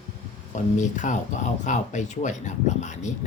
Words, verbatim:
คนมีข้าวก็เอาข้าวไปช่วยนะประมาณนี้